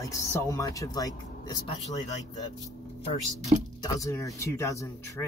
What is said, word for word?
like so much of like, especially like the first dozen or two dozen trips.